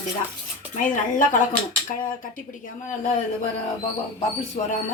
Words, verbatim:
இதுதான் மைதா நல்லா கலக்கணும். க கட்டி பிடிக்காமல் நல்லா இது வர பபிள்ஸ் வராமல்